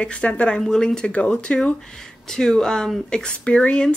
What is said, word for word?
extent that I'm willing to go to to um, experience